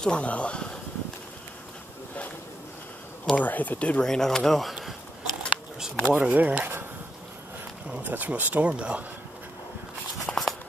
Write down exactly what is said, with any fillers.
So I don't know. Or if it did rain, I don't know. There's some water there. I don't know if that's from a storm though.